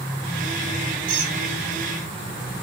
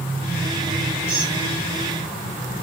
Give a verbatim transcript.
(no speech)